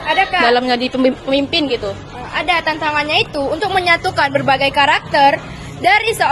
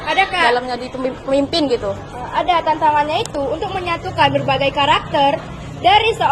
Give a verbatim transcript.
Adakah dalam jadi pemimpin gitu? Ada tantangannya itu untuk menyatukan berbagai karakter dari seorang